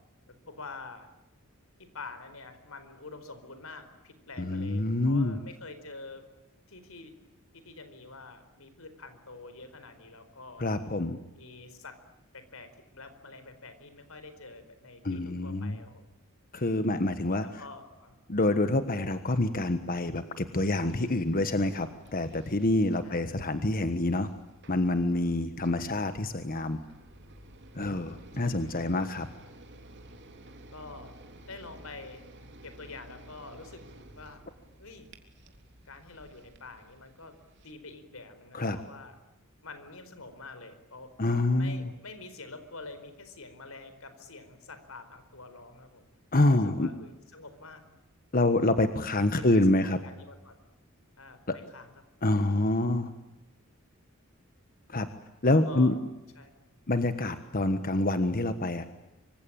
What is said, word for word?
พบว่าที่ป่านั้นเนี่ยมันอุดมสมบูรณ์มากผิดแปลกไปเลยเพราะว่าไม่เคยเจอที่ที่ที่ที่จะมีว่ามีพืชพันธุ์โตเยอะขนาดนี้แล้วก็ครับผมมีสัตว์แปลกๆและแมลงแปลกๆที่ไม่ค่อยได้เจอในที่ทั่วไปคือหมายหมายถึงว่าโดยโดยทั่วไปเราก็มีการไปแบบเก็บตัวอย่างที่อื่นด้วยใช่ไหมครับแต่แต่ที่นี่เราไปสถานที่แห่งนี้เนาะมันมันมีธรรมชาติที่สวยงามเออน่าสนใจมากครับก็ได้ลองไปเก็บตัวอย่างแล้วก็รู้สึกว่าเฮ้ยการที่เราอยู่ในป่านี้มันก็ดีไปอีกแบบนะเพราะว่ามันเงียบสงบมากเลยเพราะไม่ไม่มีเสียงรบกวนเลยมีแค่เสียงแมลงกับเสียงสัตว์ป่าบางตัวร้องนะผมสงบมากเราเราไปค้างคืนไหมครับไปค้างครับอ๋อครับแล้วบรรยากาศตอนกลางวันที่เราไปอ่ะ